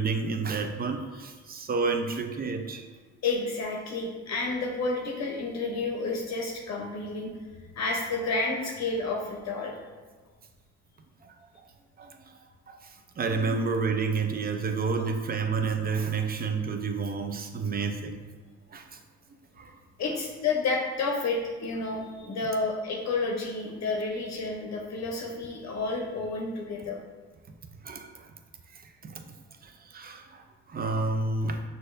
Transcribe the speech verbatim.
in that one. So intricate. Exactly, and the political intrigue is just compelling as the grand scale of it all. I remember reading it years ago. The Fremen and their connection to the worms, amazing. It's the depth of it, you know, the ecology, the religion, the philosophy, all woven together. Um,